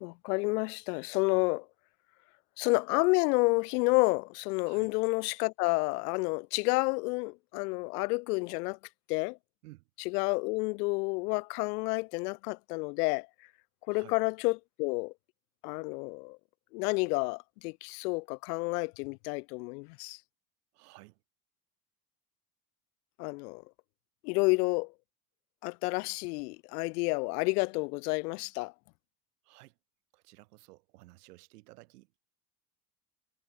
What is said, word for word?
わかりました。そのその雨の日の、そのはい。運動の仕方、あの、違う、うんあの、歩くんじゃなくて、うん。違う運動は考えてなかったので、これはい。からちょっと、あの、何ができそうか考えてみたいと思います。はい。あの、いろいろ新しいアイディアをありがとうございました。はい。こちらこそお話をしていただき